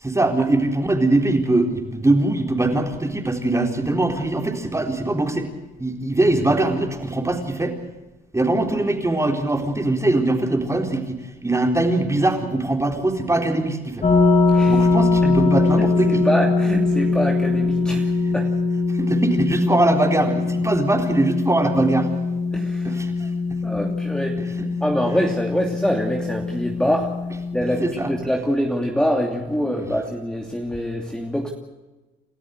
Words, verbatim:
C'est ça. Moi, et puis pour moi, D D P, il peut, il, debout, il peut battre n'importe qui parce qu'il est tellement imprévisible. En fait, il sait pas, il sait pas boxer. Il, il vient, il se bagarre, tu comprends pas ce qu'il fait. Et apparemment, tous les mecs qui l'ont qui affronté, ils ont dit ça. Ils ont dit en fait, le problème, c'est qu'il a un timing bizarre qu'on comprend pas trop. C'est pas académique ce qu'il fait. Donc je pense qu'il peut battre n'importe qui. C'est pas, c'est pas académique. Le mec, il est juste fort à la bagarre. Il sait pas se battre, il est juste fort à la bagarre. Ah, purée. Ah, mais en vrai, ça, ouais, c'est ça. Le mec, c'est un pilier de barre. Il a l'habitude de se la coller dans les barres et du coup, euh, bah, c'est une, une, une boxe